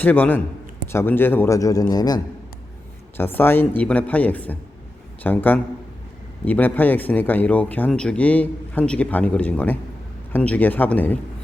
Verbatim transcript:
칠 번은 자 문제에서 뭐라 주어졌냐면 자 사인 이분의 파이 x 자 그러니까 이분의 파이 x니까 이렇게 한 주기 한 주기 반이 그려진 거네. 한 주기에 사분의 일